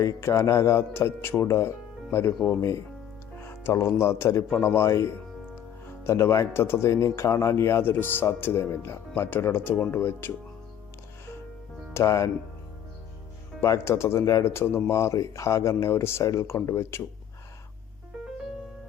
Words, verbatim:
സഹിക്കാനാകാത്ത ചൂട് മരുഭൂമി, തളർന്ന തരിപ്പണമായി തൻ്റെ വാഗ്ദത്തത്തെ ഇനിയും കാണാൻ യാതൊരു സാധ്യതയുമില്ല. മറ്റൊരിടത്ത് കൊണ്ടുവച്ചു. താൻ വാഗ്ദത്തത്തിൻ്റെ അടുത്തുനിന്ന് മാറി ഹാഗറിനെ ഒരു സൈഡിൽ കൊണ്ടുവച്ചു.